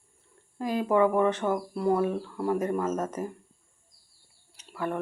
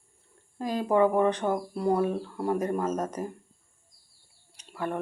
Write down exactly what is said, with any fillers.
এই বড় বড় সব মল আমাদের মালদাতে ভালো